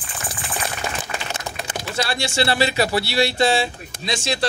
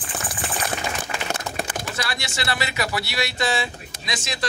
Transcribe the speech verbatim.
Pořádně se na Mirka podívejte, dnes je tady